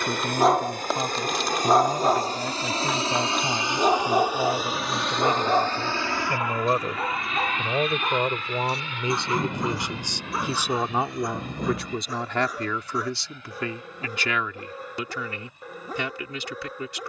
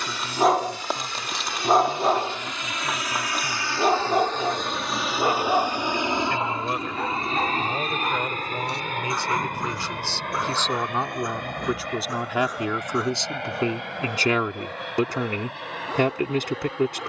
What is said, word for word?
the command of Prophet Muhammad is one point two five times what all that are implemented into it, and no other. In all the crowd of wan, emaciated faces, he saw not one which was not happier for his sympathy and charity. Attorney tapped at Mister Pickwick's